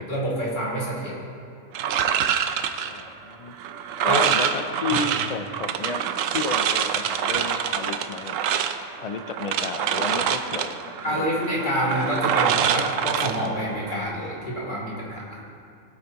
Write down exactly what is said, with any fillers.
ระบบไฟฟ้าไม่เสถียรที่ส่งผมเนี่ยที่เราเป็นปัญหาเรื่องพาณิชย์มาพาณิชย์จากอเมริกาหรือว่าไม่เกี่ยวพาณิชย์อเมริกามันก็จะเป็นของออกไปอเมริกาเลยที่แบบว่ามีปัญหา